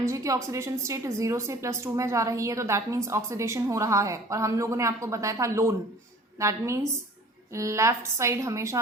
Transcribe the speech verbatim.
NG की oxidation state zero से plus two में जा रही है, तो दैट मीन्स ऑक्सीडेशन हो रहा है। और हम लोगों ने आपको बताया था loan, that means left side हमेशा